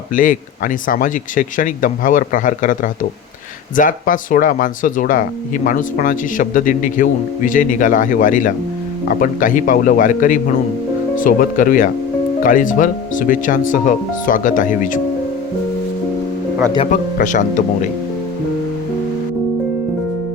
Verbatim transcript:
लेख आणि सामाजिक शैक्षणिक दंभावर प्रहार करत राहतो. जातपात सोडा माणसं जोडा ही माणूसपणाची शब्ददिंडी घेऊन विजय निघाला आहे वारीला. आपण काही पावलं वारकरी म्हणून सोबत करूया. काळीजभर शुभेच्छांसह स्वागत आहे विजू. प्राध्यापक प्रशांत मोरे.